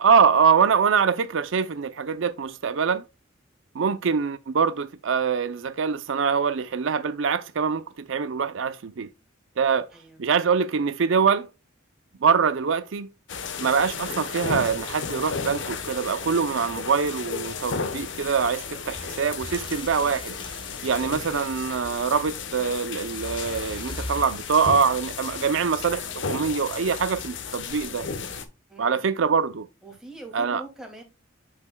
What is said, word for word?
آه، آه، وأنا وأنا على فكرة شايف إن الحاجات ديّة مستقبلًا ممكن برضه تبقى الذكاء الاصطناعي هو اللي يحلّها، بل بالعكس كمان ممكن تتعمل والواحد قاعد في البيت. ده أيوه. مش عايز أقول لِك إن في دول برّه دلوقتي ما بقاش أصلًا فيها إن حد يروح بنك وكده، بقى كلّه من على الموبايل وتطبيق كده عايز تفتح حساب وسيستم بقى واحد. يعني مثلًا رابط ال ال إن أنت تطلّع بطاقة عن جميع المصالح الحكومية وأي حاجة في التطبيق ده. إمم. وعلى فكرة برضه وفي وفي أنا بنوك كمان